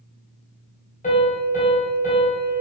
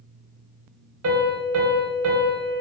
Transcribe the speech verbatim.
(no speech)